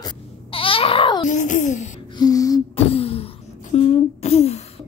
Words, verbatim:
Ow!